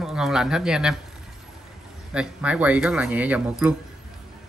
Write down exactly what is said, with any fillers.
ngon lành hết nha anh em. Đây máy quay rất là nhẹ dòng mực luôn.